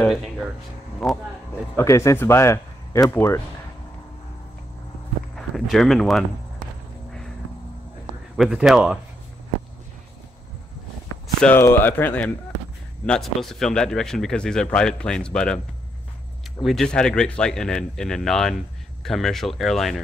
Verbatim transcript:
hangar. Oh. Okay, Saint Sabaya Airport. German one. With the tail off. So apparently I'm not supposed to film that direction because these are private planes, but um, we just had a great flight in a, in a non-commercial airliner.